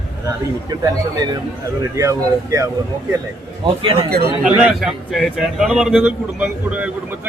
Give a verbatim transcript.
ചേട്ടാണ് പറഞ്ഞത് കുടുംബം കുടുംബത്തെ